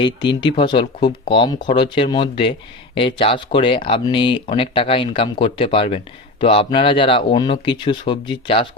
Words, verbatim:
এই তিনটি ফসল খুব কম খরচের মধ্যে চাষ করে আপনি অনেক টাকা ইনকাম করতে পারবেন। তো আপনারা যারা অন্য কিছু সবজি চাষ